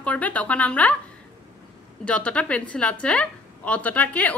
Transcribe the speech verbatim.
করবে তখন আমরা যতটা পেন্সিল আছে অতটাকে